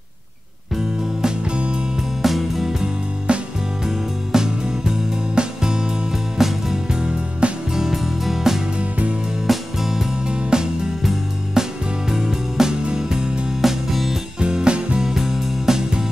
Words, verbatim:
(no speech)